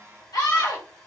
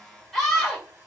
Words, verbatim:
Ah!